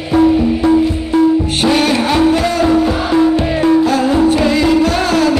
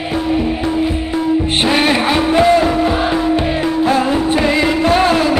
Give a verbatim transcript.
Sheikh Abdul Al-Jailani